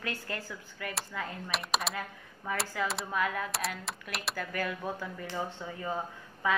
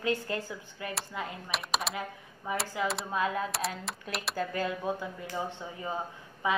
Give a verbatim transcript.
Please guys, subscribe na in my channel, Maricel Dumalag, and click the bell button below so you